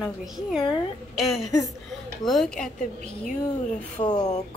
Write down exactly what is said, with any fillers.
Over here is, look at the beautiful